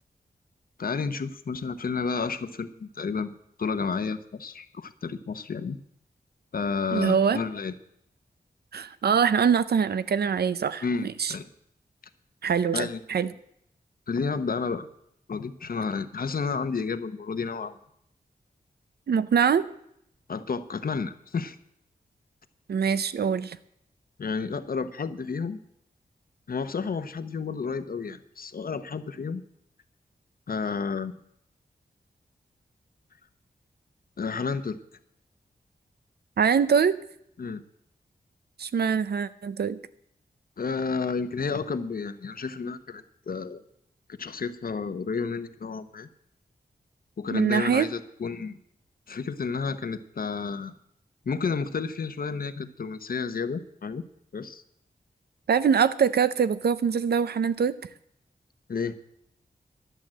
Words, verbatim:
تعالي نشوف مثلا فيلم بقى، أشهر فيلم تقريبا بطولة جماعية في مصر أو في التاريخ مصر يعني. اللي آه سهر هو الليالي. اه احنا قلنا اصلا هنبقى نتكلم عليه، صح؟ امم ماشي. حلو، ده تعالي حلو. خليني أبدأ أنا بقى المرة دي، عشان أنا حاسس إن أنا عندي إجابة المرة دي نوعا ما. مقنعة. أتوقع، أتمنى. ماشي، قول. يعني أقرب حد فيهم، هو بصراحة ما فيش حد فيهم برضه قريب أوي يعني، بس أقرب حد فيهم آه آه، حنان ترك. حنان ترك. مم. اشمعنى حنان ترك؟ آه يمكن هي اه كانت يعني انا شايف انها كانت آه كانت شخصيتها قريبه منك نوعا ما، وكانت من دايما عايزه ناحية. تكون. فكره انها كانت آه ممكن المختلف فيها شويه ان هي كانت رومانسيه زياده عادي. بس تعرف ان اكتر كاركتر بكرهه في المسلسل ده هو حنان ترك؟ ليه؟